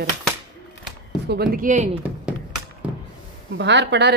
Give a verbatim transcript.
इसको बंद किया ही नहीं, बाहर पड़ा